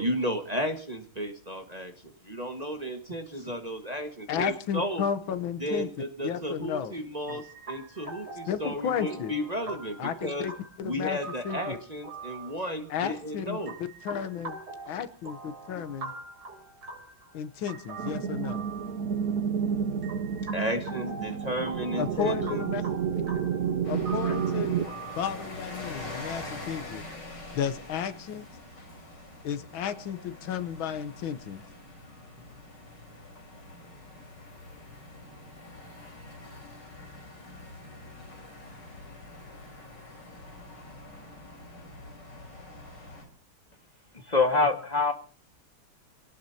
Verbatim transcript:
You know actions based off actions. You don't know the intentions of those actions. Actions so, come from intentions. Then the, the yes Tahuti no? Moss and Tahuti Simple story question. Wouldn't be relevant because we had the sequence. actions and one actions didn't know. Determine, actions determine intentions, yes or no? Actions determine according intentions. To, according to Baba Yanun, master teacher, does actions Is action determined by intentions? So how how